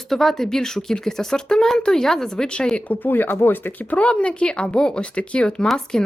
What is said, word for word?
тестувати більшу кількість асортименту, я зазвичай купую або ось такі пробники, або ось такі от маски